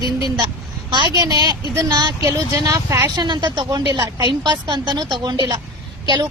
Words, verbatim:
ದಿನದಿಂದ. ಹಾಗೇನೆ ಇದನ್ನ ಕೆಲವು ಜನ ಫ್ಯಾಷನ್ ಅಂತ ತಗೊಂಡಿಲ್ಲ, ಟೈಮ್ ಪಾಸ್ ಅಂತಾನು ತಗೊಂಡಿಲ್ಲ. ಕೆಲವು